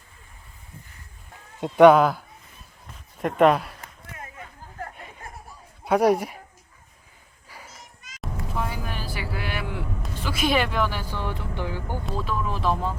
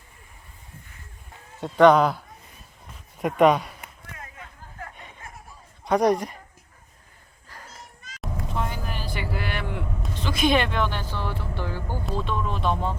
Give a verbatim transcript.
됐다. 됐다. 가자 이제. 저희는 지금 쑥이해변에서 좀 놀고 모도로 넘어